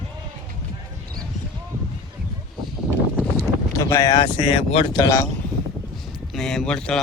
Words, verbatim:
તો ભાઈ આ છે બોર તળાવ ને બોર તળાવ